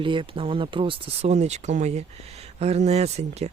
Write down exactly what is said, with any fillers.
Лепна, вона просто сонечко моє, гарнесеньке.